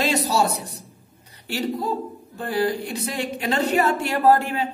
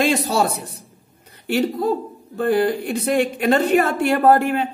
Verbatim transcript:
sources, इनको इनसे एक एनर्जी आती है बॉडी में,